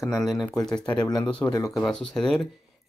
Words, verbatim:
canal en el cual te estaré hablando sobre lo que va a suceder